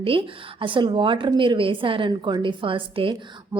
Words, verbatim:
అసలు వాటర్ మీరు వేసారనుకోండి first day